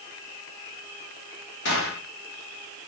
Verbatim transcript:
(no speech)